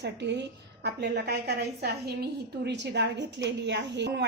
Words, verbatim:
साठी आपल्याला काय करायचं आहे, मी ही तुरीची डाळ घेतलेली आहे.